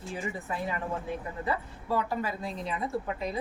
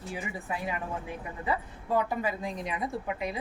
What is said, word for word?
ഈ ഒരു ഡിസൈൻ ആണ് വന്നേക്കുന്നത്. ബോട്ടം വരുന്നത് ഇങ്ങനെയാണ്. ദുപ്പട്ടയിൽ